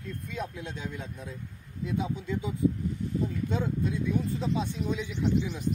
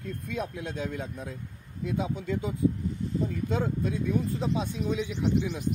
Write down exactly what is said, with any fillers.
ती फी आपल्याला द्यावी लागणार आहे. ते तर आपण देतोच, पण इतर तरी देऊन सुद्धा पासिंग होईल याची खात्री नसते.